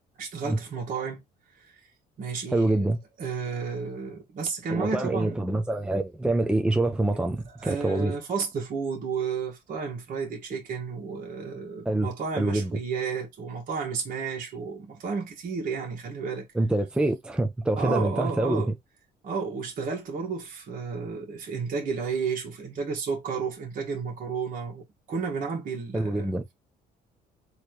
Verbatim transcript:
اشتغلت في مطاعم. حلو ماشي. جدا. آه بس كان معايا ومطاعم ايه؟ طبعا. طب مثلا يعني بتعمل ايه؟ ايه شغلك في مطعم ك- آه كوظيفه؟ فاست فود ومطاعم فرايدي تشيكن حلو، ومطاعم حلو جدا. مشويات ومطاعم سماش ومطاعم كتير يعني خلي بالك. انت لفيت انت واخدها اه من تحت اه قوي. اه اه واشتغلت برضه في آه، في انتاج العيش وفي انتاج السكر وفي انتاج المكرونه. كنا بنعبي حلو ال- جدا.